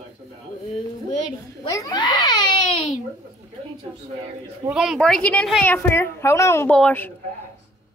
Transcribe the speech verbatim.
Where's mine? We're gonna break it in half here. Hold on, boys.